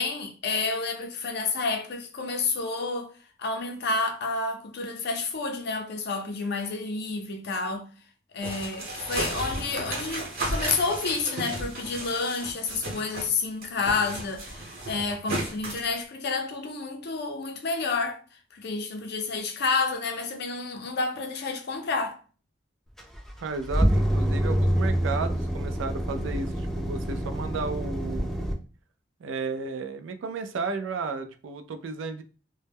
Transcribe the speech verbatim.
É, eu lembro que foi nessa época que começou a aumentar a cultura do fast food, né? O pessoal pedir mais delivery e tal. É, foi onde, onde começou o vício, né? Por pedir lanche, essas coisas assim em casa, é, comer pela internet, porque era tudo muito, muito melhor. Porque a gente não podia sair de casa, né? Mas também não, não dava pra deixar de comprar. Ah, exato. Inclusive alguns mercados começaram a fazer isso. Tipo, você só mandar o... É, meio que uma mensagem, ah, tipo, eu tô precisando de